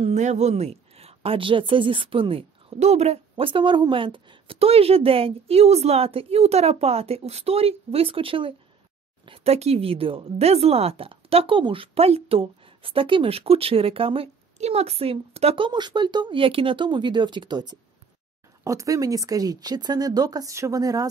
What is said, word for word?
не вони, адже це зі спини. Добре, ось вам аргумент. В той же день і у Злати, і у Тарапати у сторі вискочили такі відео, де Злата в такому ж пальто, з такими ж кучириками, і Максим в такому ж пальто, як і на тому відео в Тіктоці. От ви мені скажіть, чи це не доказ, що вони разом?